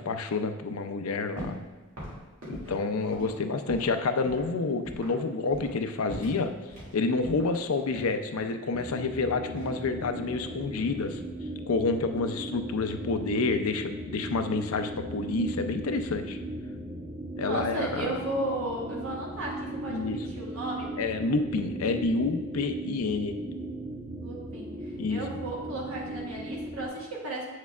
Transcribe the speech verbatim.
apaixona por uma mulher lá. Então eu gostei bastante. E a cada novo, tipo, novo golpe que ele fazia, ele não rouba só objetos, mas ele começa a revelar tipo, umas verdades meio escondidas, corrompe algumas estruturas de poder, deixa, deixa umas mensagens pra polícia, é bem interessante. Ela Nossa, é... eu, vou, eu vou anotar aqui, você pode repetir o nome? É Lupin, L U P I N. Lupin. Isso. Eu vou colocar aqui na minha lista pra eu assistir, parece